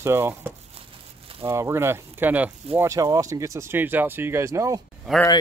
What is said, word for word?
So uh, we're gonna kind of watch how Austin gets this changed out so you guys know. All right.